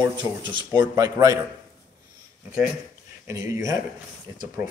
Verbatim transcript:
towards a sport bike rider. Okay, and here you have it. It's a pro